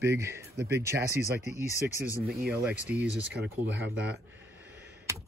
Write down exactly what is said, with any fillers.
big, the big chassis like the E sixes and the E L X Ds. It's kind of cool to have that.